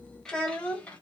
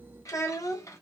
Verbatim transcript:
Mommy.